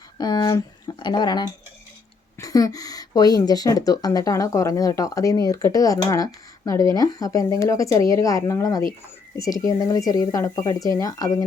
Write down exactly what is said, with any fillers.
എന്നാ പറയണേ പോയി ഇഞ്ചക്ഷൻ എടുത്തു, എന്നിട്ടാണ് കുറഞ്ഞത് കേട്ടോ. അത് ഈ നീർക്കെട്ട് കാരണമാണ് നടുവിന്. അപ്പോൾ എന്തെങ്കിലുമൊക്കെ ചെറിയൊരു കാരണങ്ങൾ മതി. ശരിക്കും എന്തെങ്കിലും ചെറിയൊരു തണുപ്പൊക്കെ അടിച്ചു കഴിഞ്ഞാൽ അതിങ്ങനെ